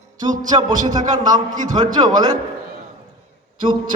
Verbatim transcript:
চুপচাপ বসে থাকার নাম কি ধৈর্য বলেন? চুপচাপ